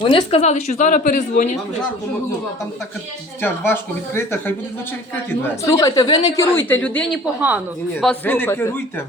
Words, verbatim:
Вони сказали, що зараз перезвонять. Там жарко, там так важко відкрити, хай будуть вночі відкриті двері. Слухайте, ви не керуйте, людині погано. Вас слухати. Ви не керуйте.